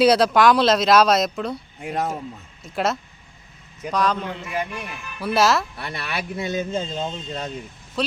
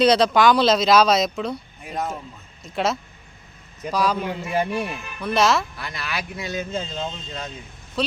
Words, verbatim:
కదా పాములు అవి రావా ఎప్పుడు ఇక్కడ పాము ఉందా ఆజ్ఞ లేని అది లోపలికి రాదు.